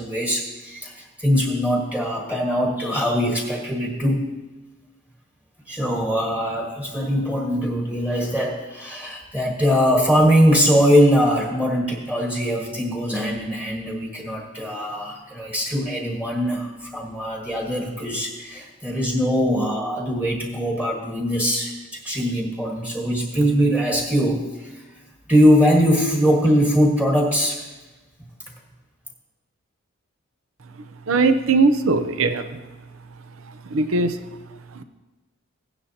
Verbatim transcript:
ways. Things will not uh, pan out to how we expected it to. So uh, it's very important to realize that that uh, farming, soil, uh, modern technology, everything goes hand in hand. We cannot uh, you know exclude anyone from uh, the other because there is no uh, other way to go about doing this. It's extremely important. So which brings me to ask you: do you value f- local food products? I think so, yeah. Because